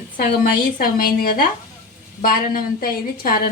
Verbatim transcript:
సగం అయ్యి సగం అయింది కదా. బారన్నం అంతా ఇది చారు